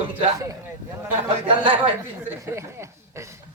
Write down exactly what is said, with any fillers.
त्यांना माहिती